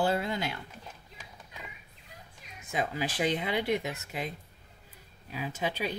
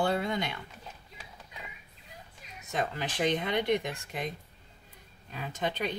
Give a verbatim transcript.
all over the nail. So I'm going to show you how to do this, okay? You're going to touch right